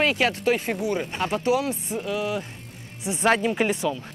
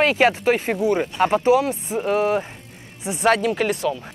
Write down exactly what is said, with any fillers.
от той фигуры, а потом с, э, с задним колесом.